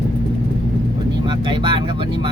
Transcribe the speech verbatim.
วันนี้มาไกลบ้านครับวันนี้มา